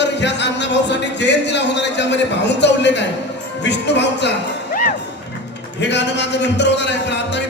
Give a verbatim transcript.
ह्या अण्णाभाऊसाठी जयंतीला होणाऱ्या ज्यामध्ये भाऊंचा उल्लेख आहे, विष्णू भाऊंचा, हे गाणं माझं नंतर होणार आहे, पण आता